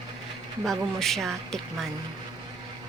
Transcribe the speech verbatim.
bago mo siya tikman.